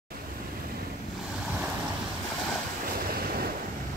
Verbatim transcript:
(no speech)